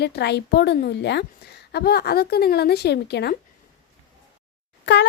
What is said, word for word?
ട്രൈപോഡൊന്നുമില്ല. അപ്പോൾ അതൊക്കെ നിങ്ങളൊന്ന് ക്ഷമിക്കണം. കളർ